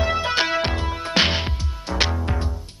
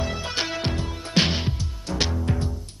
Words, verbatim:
(no speech)